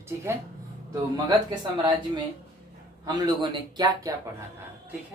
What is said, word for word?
ठीक है। तो मगध के साम्राज्य में हम लोगों ने क्या क्या पढ़ा था, ठीक है।